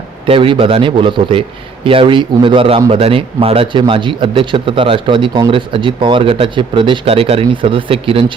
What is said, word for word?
त्यावेळी बदाने बोलत होते। यावेळी उमेदवार राम बदाने, माढाचे माजी अध्यक्ष तथा राष्ट्रवादी काँग्रेस अजित पवार गटाचे प्रदेश कार्यकारिणी सदस्य किरण